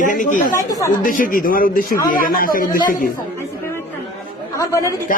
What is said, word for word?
এখানে কি উদ্দেশ্য কি তোমার উদ্দেশ্য কি এখানে আসার উদ্দেশ্য কি?